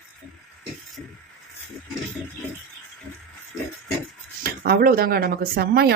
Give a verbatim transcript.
அவ்வளவுதாங்க. நமக்கு செம்மையா